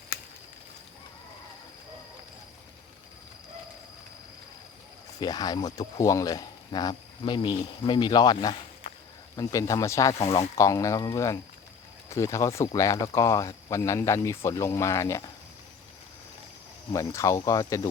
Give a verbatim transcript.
เสียหายหมดทุกพวงเลยนะครับไม่มีไม่มีรอดนะมันเป็นธรรมชาติของลองกองนะครับเพื่อนๆคือถ้าเขาสุกแล้วแล้วก็วันนั้นดันมีฝนลงมาเนี่ยเหมือนเขาก็จะดู